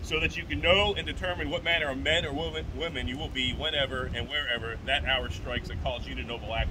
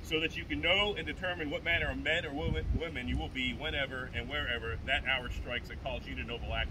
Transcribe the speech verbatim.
so that you can know and determine what manner of men or women, women you will be whenever and wherever that hour strikes that calls you to noble action.